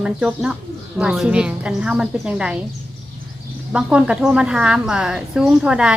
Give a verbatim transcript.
มันจบเนาะว่าชีวิตอันเฮามันเป็นจังไดบางคนก็โทรมาถามเอ่อสูงเท่าใด